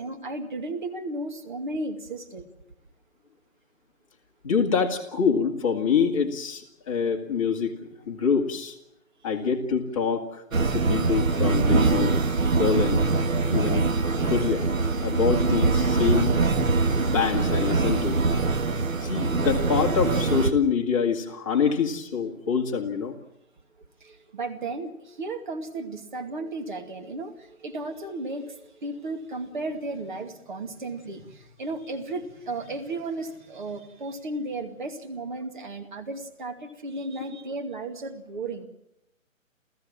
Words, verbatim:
You know, I didn't even know so many existed. Dude, that's cool. For me, it's uh, music groups. I get to talk to people from Beijing, Berlin, even Korea about these same bands I listen to. See, that part of social media is honestly so wholesome, you know. But then here comes the disadvantage again. You know, it also makes people compare their lives constantly. You know, every uh, everyone is uh, posting their best moments, and others started feeling like their lives are boring.